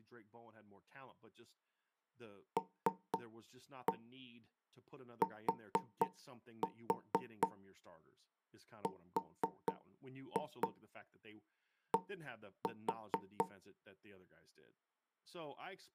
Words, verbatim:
Drake Bowen had more talent, but just the there was just not the need to put another guy in there to get something that you weren't getting from your starters is kind of what I'm going for with that one. When you also look at the fact that they didn't have the, the knowledge of the defense that, that the other guys did. So I